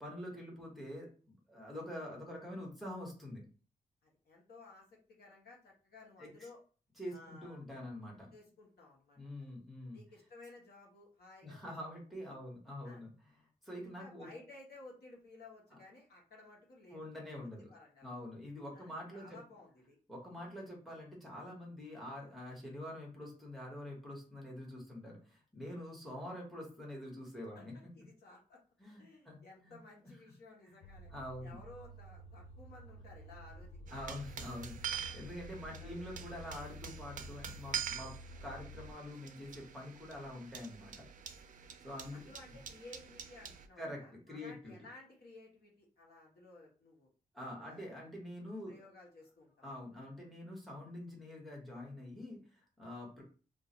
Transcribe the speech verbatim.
పనిలోకెళ్ళిపోతే అదొక అదొక రకమైన ఉత్సాహం వస్తుంది. అది ఎంతో ఆసక్తికరంగా చక్కగా నువ్వు ఎక్స్ అందులో చేసుకుంటూ ఆహ్, ఉంటాననమాట. చేసుకుంటున్నావనమాట అది. హ్మ్. హ్మ్. నీకిష్టమైన జాబు హాయిగా కాబట్టి చేసుకుంటున్నావు. అవును. ఆ! అవును. సో, ఇక ఇంకా నాకు బయటైతే ఒత్తిడి ఫీలవ్వచ్చు ఆహ్, కానీ, అక్కడ మటుకు లేదు. ఉండనే ఉండదు. వృత్తిపరంగాను. అవును. ఇది ఆ! ఒక్క మాటలో చాలా చెప్ బావుందిది. ఒక మాటలో చెప్పాలంటే చాలామంది ఆర్ ఆహ్, శనివారం ఎప్పుడొస్తుంది, ఆదివారం ఎప్పుడొస్తుందని ఎదురు చూస్తుంటారు. నేను సోమవారం ఎప్పుడొస్తదని ఎదురు చూసేవాడిని. ఇది చాలా ఎంత మంచి విషయం నిజంగానే. అవును. ఎవరో త తక్కువ మందుంటారు ఇలా ఆలోచించేవాళ్ళు. అవును. అవును. ఎందుకంటే మా ఆ! టీమ్‌లో కూడా అలా ఆడుతూ, పాడుతూ అంటే మా మా కార్యక్రమాలు మేము చేసే పని కూడా అలా ఉంటాయన్నమాట. సో, అందుకే అందులో అంటే క్రియేటివిటీ అంటున్నావు కదా! కరెక్ట్. అలాంటి క్రియేటివిటీ. ఎలాంటి క్రియేటివిటీ అలా అందులో నువ్వు ఆ! అంటే, ఆహ్, అంటే నేను ప్రయోగాలు చేస్తూ ఉంటావు? అవును. అంటే నేను సౌండ్ ఇంజినీర్‌గా జాయిన్ అయ్యి ఆహ్, ప్ర్